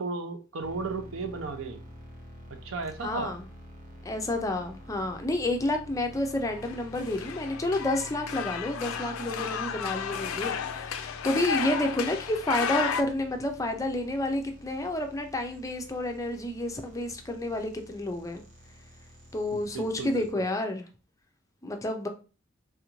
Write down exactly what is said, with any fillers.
करोड़ रुपए बना गए। अच्छा ऐसा था। हाँ ऐसा था। हाँ नहीं, एक लाख मैं तो ऐसे रैंडम नंबर दे रही हूँ मैंने, चलो दस लाख लगा लो, दस लाख लोगों ने भी बना लिए होंगे। तो भी ये देखो ना कि फ़ायदा करने मतलब फ़ायदा लेने वाले कितने हैं और अपना टाइम वेस्ट और एनर्जी ये सब वेस्ट करने वाले कितने लोग हैं। तो सोच के बिल्कुल देखो बिल्कुल। यार, मतलब